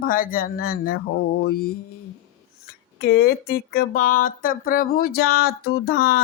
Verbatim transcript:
भजन न होई। केतिक बात प्रभु जातु धाम,